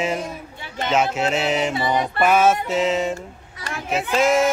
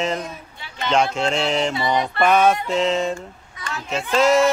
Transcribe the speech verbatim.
Ya queremos pastel, que sea